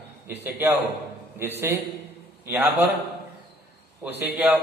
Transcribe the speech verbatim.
जिससे क्या हो, जिससे यहाँ पर उसे क्या